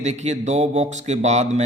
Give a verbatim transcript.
देखिए दो बॉक्स के बाद में